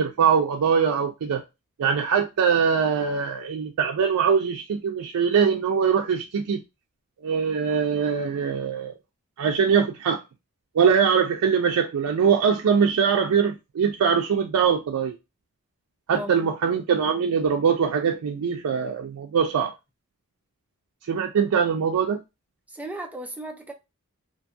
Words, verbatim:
يرفعوا قضايا او كده. يعني حتى اللي تعبان وعاوز يشتكي مش هيلاقي ان هو يروح يشتكي آه عشان ياخد حقه، ولا هيعرف يحل مشاكله، لان هو اصلا مش هيعرف يدفع رسوم الدعوه القضائيه. حتى المحامين كانوا عاملين اضرابات وحاجات من دي، فالموضوع صعب. سمعت انت عن الموضوع ده؟ سمعت وسمعت كده.